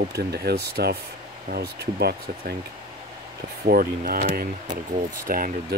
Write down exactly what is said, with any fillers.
Hoped into his stuff. That was two bucks, I think, to forty-nine at a gold standard. This